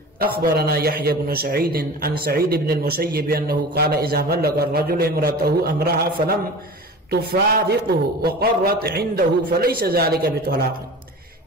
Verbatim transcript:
अखबरना यहया इब्न सईद अन सईद इब्न अल-मुसय्यब अन्नहु क़ाल इज़ा मल्लका अर्रजुलु इम्रअतहु अमरहा फलम तुफारिक़हु व क़र्रत इंदहु फलैसा ज़ालिका बितलाक़।